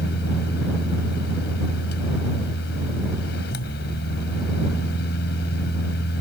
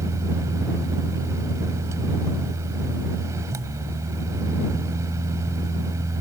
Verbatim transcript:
(no speech)